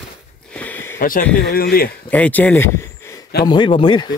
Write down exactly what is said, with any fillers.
Hey, Chele, vamos a ir, vamos a ir.